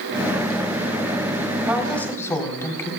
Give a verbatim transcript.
Oh, that's the sort of looking.